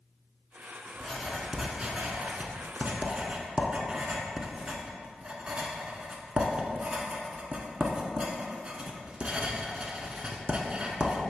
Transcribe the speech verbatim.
(no speech)